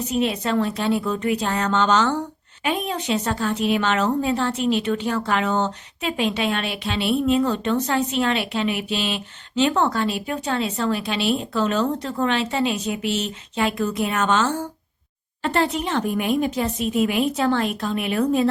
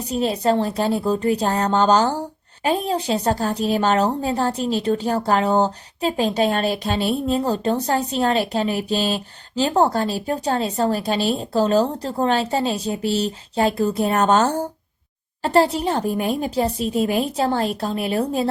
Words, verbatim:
စီနဲ့စံဝင်ကန်းတွေကိုတွေ့ကြရမှာပါအဲ့ဒီရောက်ရှင်စကားကြီးတွေမှာတော့မင်းသားကြီးနေတူတယောက်ကတော့တစ်ပင်တက်ရတဲ့အခန်းတွေမြင်းကိုတုံးဆိုင်စီရတဲ့အခန်းတွေပြင်မြင်းပေါ်ကနေပြုတ်ကျတဲ့စံဝင်ခန်းတွေအကုန်လုံးသူကိုယ်တိုင်တက်နေရေးပြီးရိုက်ကူးခဲ့တာပါအသက်ကြီးလာပြီးမိမပြတ်စီသေးပဲကျမကြီးကောင်းတယ်လို့မင်း